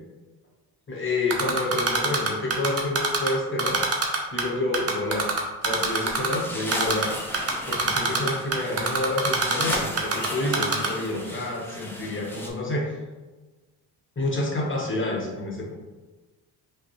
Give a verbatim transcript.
Y cuando me preguntan qué cosas son estos temas, digo yo como la, las tradicionales de ignorar, porque siempre son las que me dejan a la persona, lo que tú dices, no dialogar, sentiría como, no sé, muchas capacidades en ese punto.